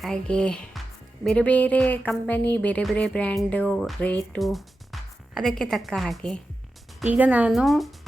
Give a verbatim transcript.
ಹಾಗೆ ಬೇರೆ ಬೇರೆ ಕಂಪನಿ ಬೇರೆ ಬೇರೆ ಬ್ರ್ಯಾಂಡು ರೇಟು ಅದಕ್ಕೆ ತಕ್ಕ ಹಾಗೆ. ಈಗ ನಾನು